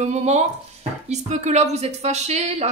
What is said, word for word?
Le moment, il se peut que là vous êtes fâché, là